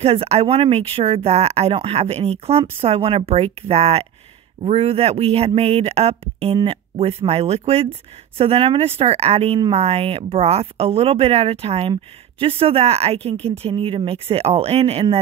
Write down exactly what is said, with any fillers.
because I want to make sure that I don't have any clumps. So I want to break that roux that we had made up in with my liquids. So then I'm going to start adding my broth a little bit at a time, just so that I can continue to mix it all in and that